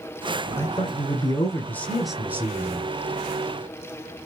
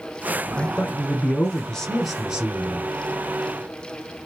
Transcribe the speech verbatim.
I thought you would be over to see us this evening.